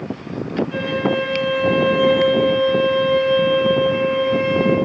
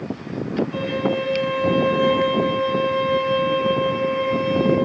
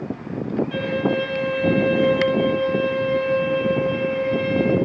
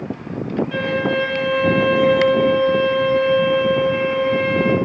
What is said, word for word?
(no speech)